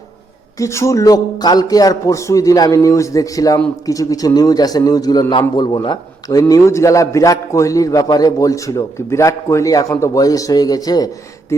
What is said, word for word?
কিছু লোক কালকে আর পরশুই দিন আমি নিউজ দেখছিলাম, কিছু কিছু নিউজ আছে, নিউজগুলোর নাম বলবো না, ওই নিউজগুলা বিরাট কোহলির ব্যাপারে বলছিল কি বিরাট কোহলি এখন তো বয়স হয়ে গেছে,